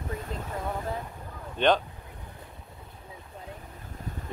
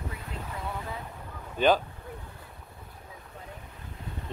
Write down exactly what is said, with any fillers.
Freezing for a little bit? Yep.